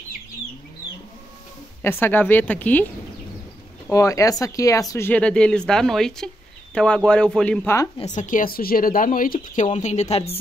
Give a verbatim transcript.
Essa gaveta aqui, ó, essa aqui é a sujeira deles da noite. Então agora eu vou limpar. Essa aqui é a sujeira da noite, porque ontem de tarde